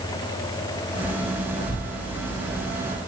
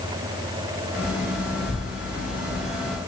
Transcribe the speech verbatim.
(no speech)